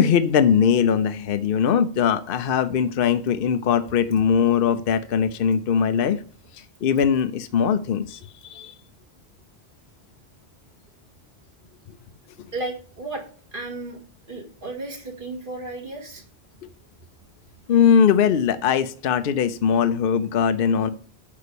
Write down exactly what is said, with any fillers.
hit the nail on the head. You know, Uh, I have been trying to incorporate more of that connection into my life, even small things. Like what? I'm l- always looking for ideas. Hmm, well, I started a small herb garden on